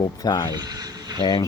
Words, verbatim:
ปลูกชายแพง